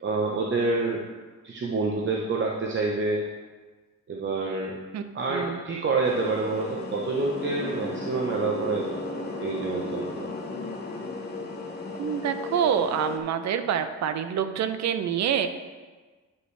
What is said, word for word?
আ ওদের কিছু বন্ধুদেরকেও ডাকতে চাইবে। এবার হুম, আর হুম। কি করা যেতে পারে বলো তো? কতজনকে ম্যাক্সিমাম অ্যালাউ করা যেতে পারে এই নিমন্ত্রণে? উম, দেখো, আমাদের বা- বাড়ির লোকজনকে নিয়ে